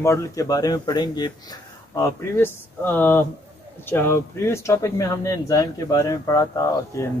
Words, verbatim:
Model के बारे में पढ़ेंगे। प्रीवियस प्रीवियस टॉपिक में हमने एंजाइम के बारे में पढ़ा था कि